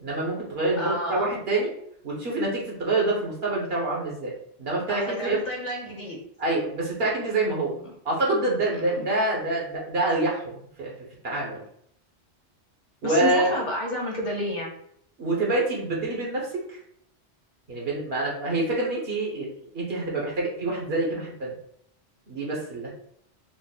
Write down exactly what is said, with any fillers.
انما ممكن تغير النمط بتاع واحد تاني وتشوفي نتيجه التغير ده في المستقبل بتاعه عامل ازاي. انما بتاعك انت غير تايم لاين جديد. ايوه بس بتاعك انت زي ما هو. اعتقد ده ده ده ده ده, ده اريحهم في, في التعامل. بس و... مش عارفه بقى عايزه اعمل كده ليه يعني. وتبقى انت بتبدلي بين نفسك يعني بين ما هي الفكره ان انت انت هتبقى محتاجه في واحد زيك واحد تاني دي بس اللي